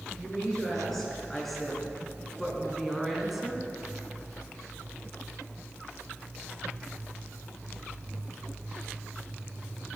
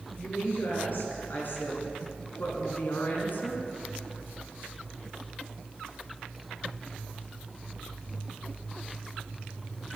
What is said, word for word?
You mean to ask, I said, what would be our answer?